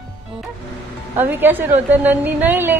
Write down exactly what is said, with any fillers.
अभी कैसे रोता है, नन्ही नहीं ले